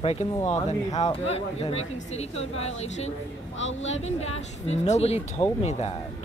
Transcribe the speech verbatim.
Breaking the law, I then mean, how? Look, you're then, breaking city code violation eleven dash fifteen. Nobody told me that.